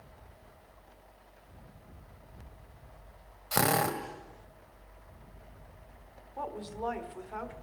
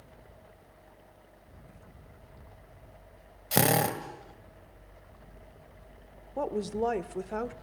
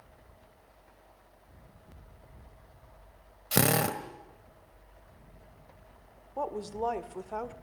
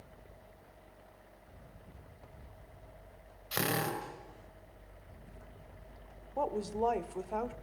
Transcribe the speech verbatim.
What was life without